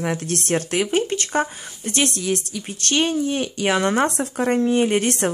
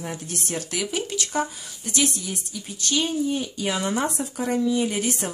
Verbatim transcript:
Это десерты и выпечка. Здесь есть и печенье, и ананасы в карамели, рисовые